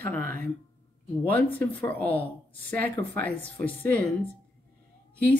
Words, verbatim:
time, once and for all, sacrificed for sins, he